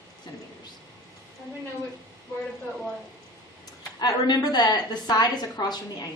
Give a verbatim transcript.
centimeters. How do we know where to put what? Uh, remember that the side is across from the angle.